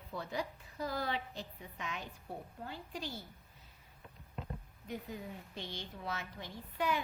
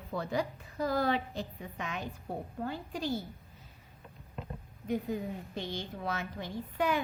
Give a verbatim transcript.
for the third exercise four point three. This is in page one twenty-seven.